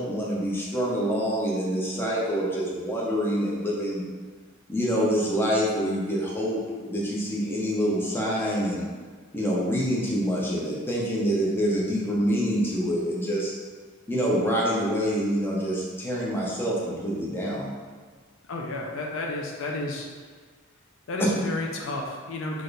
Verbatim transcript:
don't want to be strung along and in this cycle of just wondering and living, you know, this life where you get hope that you see any little sign and, you know, reading too much of it, thinking that there's a deeper meaning to it, and just, you know, riding away and, you know, just tearing myself completely down. Oh yeah, that, that is, that is, that is very tough, you know.